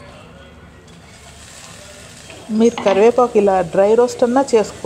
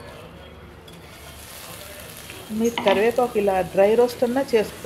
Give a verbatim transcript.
మీరు కరివేపాకు ఇలా డ్రై రోస్ట్ అన్నా చేసుకో